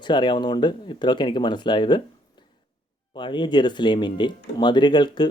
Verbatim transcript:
അറിയാവുന്നതുകൊണ്ട് ഇത്രയൊക്കെ എനിക്ക് മനസ്സിലായത്. പഴയ ജെറുസലേമിൻ്റെ മതിലുകൾക്ക്